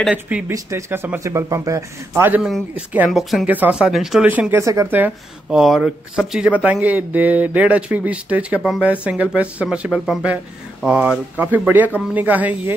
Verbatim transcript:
H P बीस stage का submersible pump है। आज हम इसके अनबॉक्सिंग के साथ साथ इंस्टॉलेशन कैसे करते हैं और सब चीजें बताएंगे। डेढ़ एच पी बीस स्टेज का पंप है, सिंगल फेस समर्सिबल पंप है और काफी बढ़िया कंपनी का है ये।